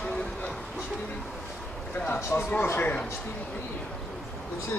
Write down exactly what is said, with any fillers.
Послушаем.